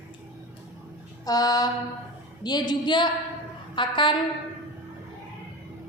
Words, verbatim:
uh, dia juga akan